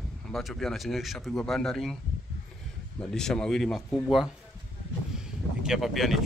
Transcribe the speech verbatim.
ambacho pia na chenyewe kishapigwa bandering. Madirisha mawili makubwa. Hiki hapa pia ni